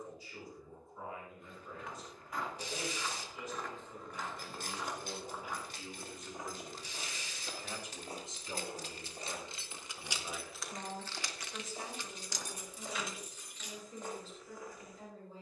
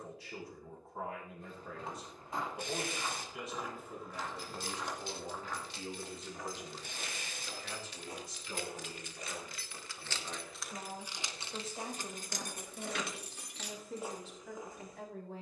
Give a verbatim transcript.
Children were crying in their prayers. The Holy Ghost suggested for the man that the new forlorn and healed of his imprisonment. Hands would expel the living fellow. Coming back. No, her stature was not with him, and her future was perfect in every way.